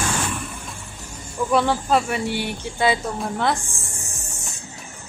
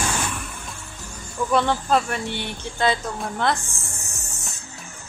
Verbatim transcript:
ここのパブに行きたいと思います。